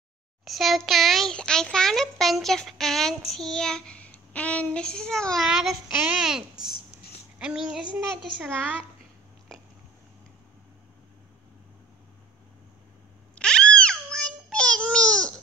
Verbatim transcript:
So guys, I found a bunch of ants here, and this is a lot of ants. I mean, isn't that just a lot? Ah, one bit me.